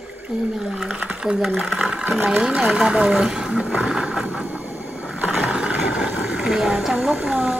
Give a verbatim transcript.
Nên là dần dần cái máy này ra đời thì uh, trong lúc uh,